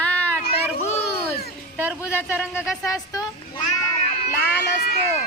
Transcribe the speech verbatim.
हा टरबूज. टरबूजाचा रंग कसा असतो? लाल असतो.